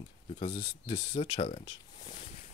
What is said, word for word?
because this, this is a challenge.